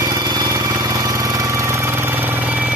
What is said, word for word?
(no speech)